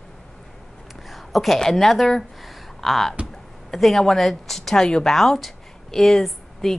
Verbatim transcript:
Okay, another uh, thing I wanted to tell you about is the